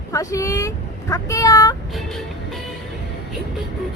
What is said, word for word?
다시 갈게요.